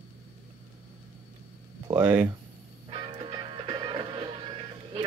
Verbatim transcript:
Play.